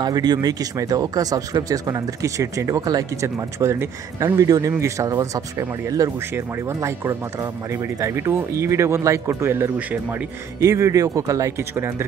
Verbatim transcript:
ఆ వీడియో మీకు ఇష్టమైతే ఒక సబ్స్క్ರೈಬ್ చేసుకొని అందరికీ ಶೇರ್ చేయండి, ఒక ಲೈಕ್ ಇಚ್ಚೋದು ಮರ್ಚಿపోదండి. ನನ್ನ ವಿಡಿಯೋ ನಿಮಗೆ ಇಷ್ಟ ಆದರೆ ಒಂದು ಸಬ್ಸ್ಕ್ರೈಬ್ ಮಾಡಿ, ಎಲ್ಲರಿಗೂ ಶೇರ್ ಮಾಡಿ, ಒಂದು ಲೈಕ್ ಕೊಡೋದು ಮಾತ್ರ ಮರಿಬೇಡಿ. ದಯವಿಟ್ಟು ಈ ವಿಡಿಯೋಗೆ ಒಂದು ಲೈಕ್ ಕೊಟ್ಟು ಎಲ್ಲರಿಗೂ ಶೇರ್ ಮಾಡಿ. ಈ ವಿಡಿಯೋಗೆ ఒక ಲೈಕ್ ಇಚ್ಚಿకొని అందరికీ